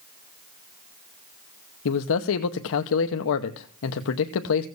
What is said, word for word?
He was thus able to calculate an orbit and to predict a place